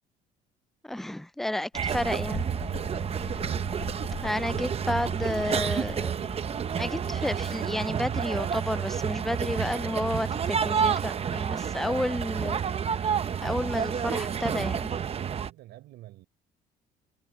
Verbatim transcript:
لا لا اكيد فرق يعني. انا جيت بعد انا جيت في في- يعني بدري يعتبر، بس مش بدري بقى اللي هو وقت التجهيزات، لا بس اول اول ما الفرح ابتدى يعني. جدا قبل ما